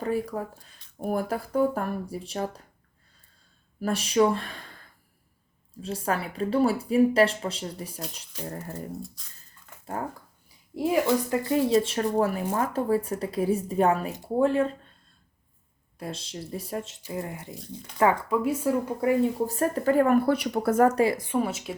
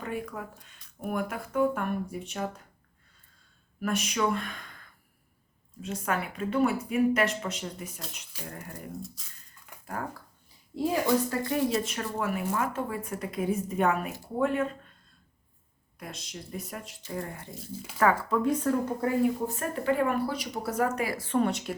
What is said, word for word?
приклад. От, а хто там, дівчат, на що вже самі придумають, він теж по шістдесят чотири гривні. Так. І ось такий є червоний матовий, це такий різдвяний колір. Теж шістдесят чотири гривні. Так, по бісеру, по крайніку все. Тепер я вам хочу показати сумочки.